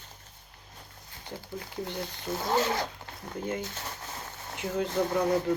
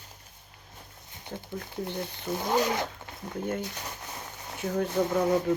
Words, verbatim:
Цапульки взяв з собою, бо я їх чогось забрала додому.